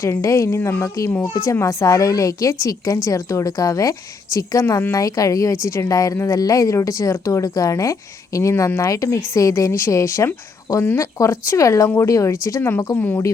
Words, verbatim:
ആയിട്ടുണ്ട്. ഇനി നമുക്ക് ഈ മൂപ്പിച്ച മസാലയിലേക്ക് ചിക്കൻ ചേർത്ത് കൊടുക്കാവേ. ചിക്കൻ നന്നായി കഴുകി വെച്ചിട്ടുണ്ടായിരുന്നതെല്ലാം ഇതിലോട്ട് ചേർത്ത് കൊടുക്കുകയാണ്. ഇനി നന്നായിട്ട് മിക്സ് ചെയ്തതിന് ശേഷം ഒന്ന് കുറച്ച് വെള്ളം കൂടി ഒഴിച്ചിട്ട് നമുക്ക് മൂടി